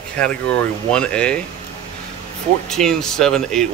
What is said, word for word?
Category one A, fourteen seven eight